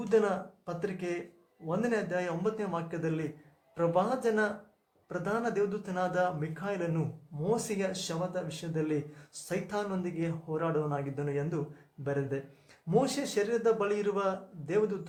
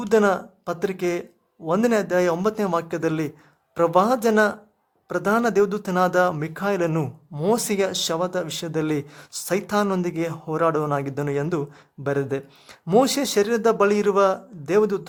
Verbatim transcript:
ಯೂದನ ಪತ್ರಿಕೆ ಒಂದನೇ ಅಧ್ಯಾಯ ಒಂಬತ್ತನೇ ವಾಕ್ಯದಲ್ಲಿ ಪ್ರವಾದನ ಪ್ರಧಾನ ದೇವದೂತನಾದ ಮಿಖಾಯೇಲನು ಮೋಸೆಯ ಶವದ ವಿಷಯದಲ್ಲಿ ಸೈತಾನೊಂದಿಗೆ ಹೋರಾಡುವನಾಗಿದ್ದನು ಎಂದು ಬರೆದಿದೆ. ಮೋಶೆಯ ಶರೀರದ ಬಳಿ ಇರುವ ದೇವದೂತ